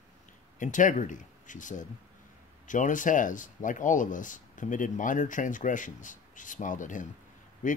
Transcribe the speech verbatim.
"Integrity," she said. "Jonas has, like all of us, committed minor transgressions." She smiled at him. "We